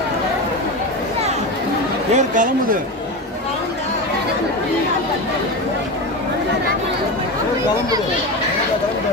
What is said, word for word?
தேர் கிளம்புது கிளம்புது